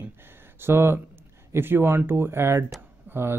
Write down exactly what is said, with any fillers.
So if you want to add uh,